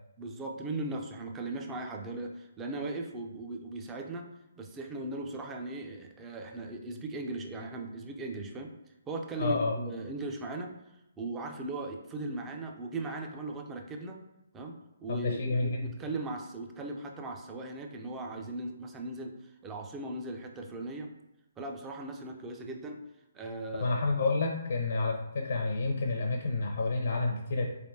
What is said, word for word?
بالظبط منه لنفسه، احنا ما اتكلمناش مع اي حد، لانه واقف وب- وب- وبيساعدنا. بس احنا قلنا له بصراحه يعني ايه، آه، احنا سبيك انجلش، يعني احنا سبيك انجلش فاهم. هو اتكلم اه. انجلش معانا، وعارف اللي هو فضل معانا وجه معانا كمان لغايه ما ركبنا تمام، و- طب ده شيء جميل جدا. واتكلم مع الس... واتكلم حتى مع السواق هناك ان هو عايزين ننزل مثلا ننزل العاصمه وننزل الحته الفلانيه. فلا بصراحه الناس هناك كويسه جدا. طب انا آه، حابب اقول لك ان على فكره يعني يمكن الاماكن حوالين العالم كتيره